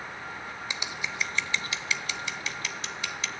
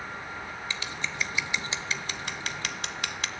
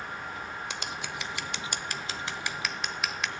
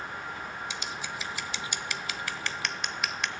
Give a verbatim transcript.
(no speech)